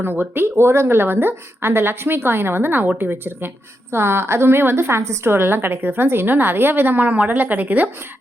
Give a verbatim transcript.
ஒட்டி ஓரங்களில் வந்து அந்த லக்ஷ்மி காயினை வந்து நான் ஒட்டி வச்சுருக்கேன். ஸோ அதுவுமே வந்து ஃபேன்சி ஸ்டோர்லாம் கிடைக்குது ஃப்ரெண்ட்ஸ். இன்னும் நிறைய விதமான மாடலில் கிடைக்குது.